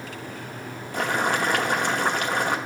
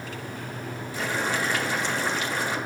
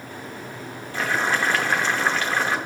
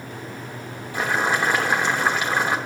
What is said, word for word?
(no speech)